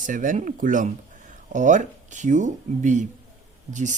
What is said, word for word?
seven coulomb, or Q B, जिसे